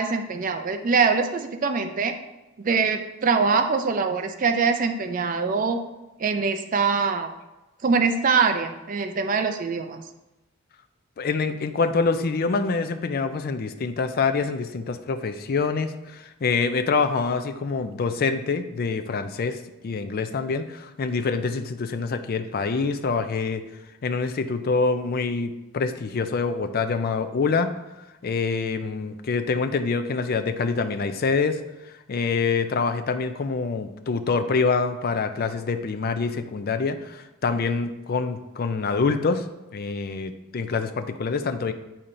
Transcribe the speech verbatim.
desempeñado. Le hablo específicamente de trabajos o labores que haya desempeñado en esta, como en esta área, en el tema de los idiomas. En, en cuanto a los idiomas, me he desempeñado pues en distintas áreas, en distintas profesiones. Eh, he trabajado así como docente de francés y de inglés también en diferentes instituciones aquí del país. Trabajé en un instituto muy prestigioso de Bogotá llamado U L A, eh, que tengo entendido que en la ciudad de Cali también hay sedes. Eh, trabajé también como tutor privado para clases de primaria y secundaria, también con, con adultos, eh, en clases particulares, tanto